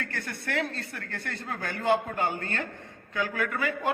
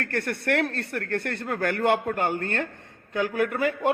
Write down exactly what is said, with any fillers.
तरीके से सेम इस तरीके से इसमें वैल्यू आपको डालनी है कैलकुलेटर में और